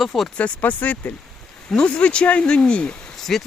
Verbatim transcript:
Світлофор – це Спаситель? Ну, звичайно, ні. Світлофор